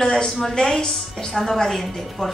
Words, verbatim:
Lo de Small Days estando caliente, por